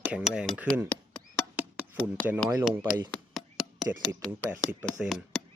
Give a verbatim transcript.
แข็งแรงขึ้นฝุ่นจะน้อยลงไป เจ็ดสิบถึงแปดสิบเปอร์เซ็นต์